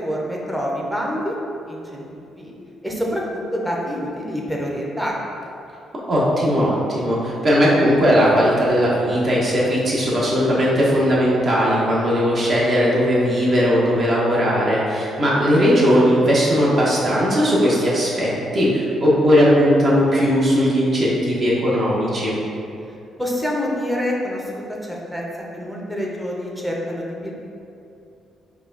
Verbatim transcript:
forme trovi bambi incentivi e soprattutto dati utili per orientarti. Ottimo, ottimo. Per me comunque la qualità della vita e i servizi sono assolutamente fondamentali quando devo scegliere dove vivere o dove lavorare, ma le regioni investono abbastanza su questi aspetti oppure puntano più sugli incentivi economici? Possiamo dire con assoluta certezza che molte regioni cercano di